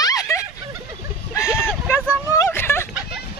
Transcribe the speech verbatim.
Kasama ka.